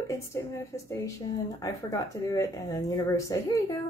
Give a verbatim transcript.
Instant manifestation. I forgot to do it and the universe said, here you go.